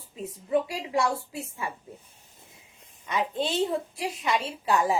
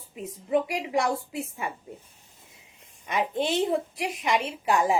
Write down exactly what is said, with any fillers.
Piece, brocade blouse piece থাকবে। আর এই হচ্ছে শাড়ির কালার।